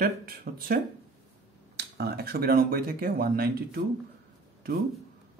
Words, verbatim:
সাবট্রেক্টেড হচ্ছে একশো বিরানব্বই থেকে ওয়ান নাইনটি টু টু